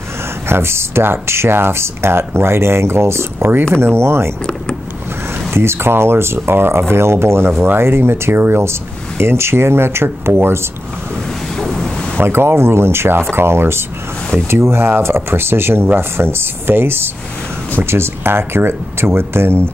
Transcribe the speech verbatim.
have stacked shafts at right angles or even in line. These collars are available in a variety of materials, inch and metric bores. Like all Rulon shaft collars, they do have a precision reference face, which is accurate to within